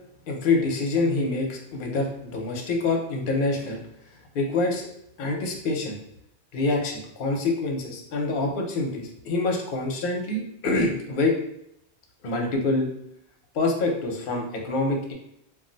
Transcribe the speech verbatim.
Every decision he makes, whether domestic or international, requires anticipation, reaction, consequences, and the opportunities. He must constantly weigh multiple perspectives from economic